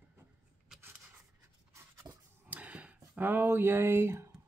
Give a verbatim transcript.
Oh, yay.